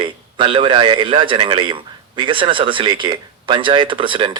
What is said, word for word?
നല്ലവരായ എല്ലാ ജനങ്ങളെയും വികസന സദസ്സിലേക്ക് പഞ്ചായത്ത് പ്രസിഡന്റ്